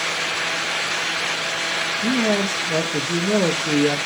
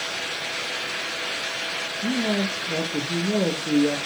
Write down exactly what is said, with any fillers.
Yes, what did you know, Priya?